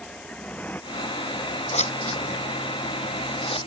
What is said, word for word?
(no speech)